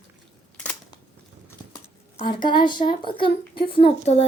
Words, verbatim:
Arkadaşlar bakın püf noktaları.